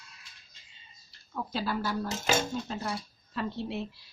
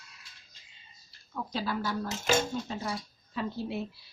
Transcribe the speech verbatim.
ออกจะดำๆหน่อยไม่เป็นไรทำกินเอง